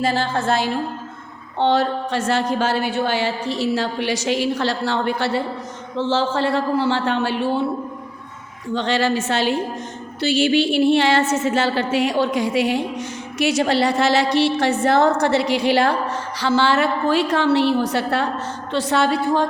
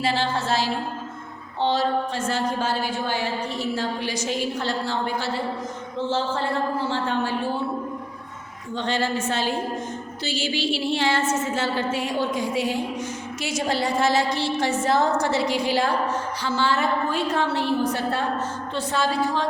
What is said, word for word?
लना ख़ज़ाइनु, और क़ज़ा के बारे में जो आयत थी इन्ना कुल्ल शैइन ख़लक़नाहु बिक़दर वल्लाहु ख़लक़कुम वमा तामलून वग़ैरह मिसालें, तो ये भी इन्हीं आयत से इस्तिदलाल करते हैं और कहते हैं कि जब अल्लाह ताला की क़ज़ा और क़दर के ख़िलाफ़ हमारा कोई काम नहीं हो सकता तो साबित हुआ